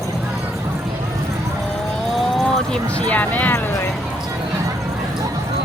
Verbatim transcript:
โอ้ทีมเชียร์แน่เลย